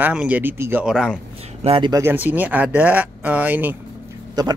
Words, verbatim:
menjadi tiga orang. Nah, di bagian sini ada uh, ini tempat